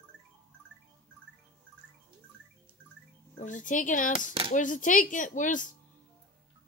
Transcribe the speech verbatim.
Where's it taking us? Where's it taking? Where's...